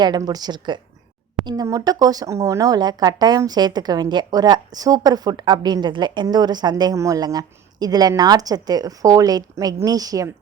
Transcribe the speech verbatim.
இடம் பிடிச்சிருக்கு. இந்த முட்டைக்கோஸ் உங்கள் உணவில் கட்டாயம் சேர்த்துக்க வேண்டிய ஒரு சூப்பர் ஃபுட் அப்படின்றதுல எந்த ஒரு சந்தேகமும் இல்லைங்க. இதில் நார்ச்சத்து, ஃபோலேட், மெக்னீஷியம்,